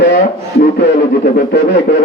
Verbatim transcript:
নিতে হলে যেটা করতে হবে